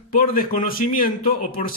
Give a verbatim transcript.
por desconocimiento o por